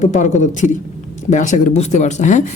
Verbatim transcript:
তো পারো কত থ্রি। ভাই আশা করি বুঝতে পারছো। হ্যাঁ,